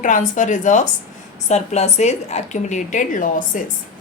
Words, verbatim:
transfer reserves, surpluses, accumulated losses.